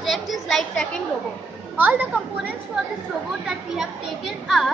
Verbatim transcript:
Project is light tracking robot. All the components for this robot that we have taken are